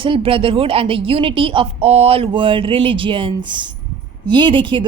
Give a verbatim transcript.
brotherhood and the unity of all world religions. ये देखिए